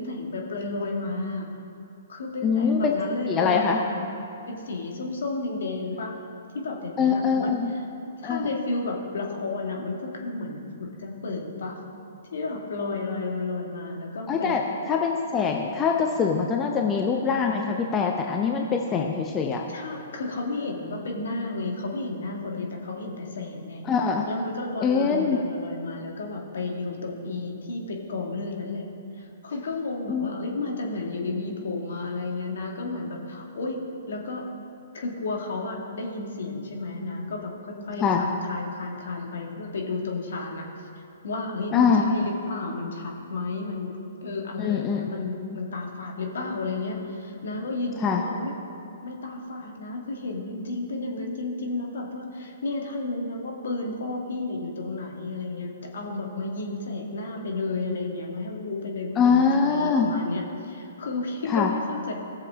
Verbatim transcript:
ไปเปรยๆมาอะคือเป็อืม นแสงแเป็นสบนั้นเลยสีอะไรคะ? เป็นสีส้ม ๆ แดง ๆ เปล่า ที่แบบอย่างเออ เงี้ย เหมือนๆ ๆ ถเ้าในออ ฟีลแบบละครน่ะ มันก็คือเหมือน เหมือนกระสือเปล่า ที่แบบลอย ๆ ๆ ๆ มา แล้วก็เอ๊ย แแต่ถ้าเป็นแสง ถ้ากระสือมันก็น่าจะมีรูปร่างไหมคะพี่แต่ แต่อันนี้มันเป็นแสงเฉย ๆ อะ ใช่ คือเขาไม่เห็นว่าเป็นหน้าไง เขาไม่เห็นหน้าคนไง แต่เขาเห็นแต่แสงไง เออ แล้วมันก็ลอือย ม ๆ ๆ ๆ ๆ มา แล้วก็แบบไปอยู่ตรงอีที่เป็นกองเลือดนั่นแหละ คนก็งงแอบืบว่า เฮ้ย ม มาจากไหน อยู่ดี ๆ โผล่มา อะไรเงี้ย น้าก็เหมือนแบบ อุ๊ย แล้วก็ คือกลัวเขาอะได้ยินเสียง ใช่ไหม น้าก็แบบค่อย ค่ๆ คะ ่ะ คลาน ๆ ๆ ไปเพื่อไปดูตรงฉากอะว่า เฮ้ย อมันใช่า หรือเปล่า มันชัดไหม มัน เออ อะไอรือย่างเงอีื้ย ม มัน มันตาฝาดหรือเปล่า อะไรเงี้ย น้าก็ยืนคยัน่ว่า ะ "ไม่ ไม่ตาฝาดนะ คือเห็นจริง ๆ เป็นอย่างงั้นจริง ๆ แล้วแบบว่า เนี่ยถ้ารู้นะว่าปืนพ่อพี่อะอยู่ตรงไหน อะไรเงี้ย จะเอาแบบมายิงแสกหน้าไปเลย อะไรอย่างเงี้ย มาให้มันรู้ไปเลยว่อาา อยู่ตรงไหน" ประมาณเนี้ย คือพี่คก็่ไม่ะ เข้าใจ